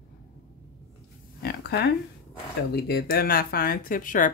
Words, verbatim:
Okay, so we did the Knot Find Tip Sharpie.